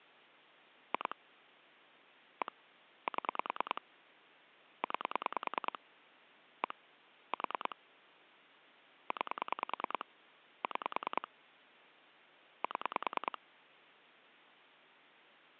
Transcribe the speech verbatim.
(no speech)